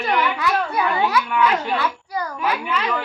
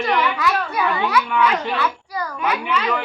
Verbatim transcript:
Banyak